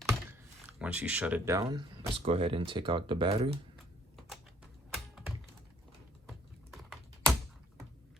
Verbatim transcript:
Once you shut it down, let's go ahead and take out the battery.